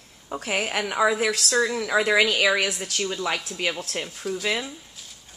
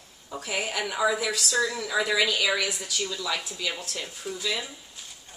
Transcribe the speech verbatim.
Okay, and are there certain, are there any areas that you would like to be able to improve in?